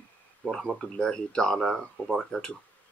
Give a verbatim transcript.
wa rahmatullahi taala wa barakatuh.